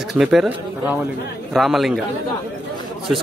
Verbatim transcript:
మీ పేరు? రామలింగ. రామలింగ.